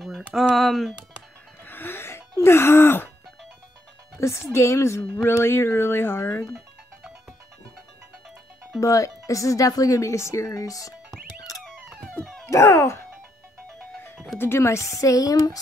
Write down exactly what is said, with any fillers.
Um, no. This game is really, really hard. But this is definitely going to be a series. No! I have to do my same